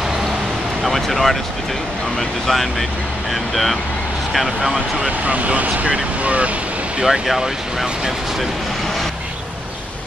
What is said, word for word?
I went to an art institute. I'm a design major, and uh, just kind of fell into it from doing security for the art galleries around Kansas City.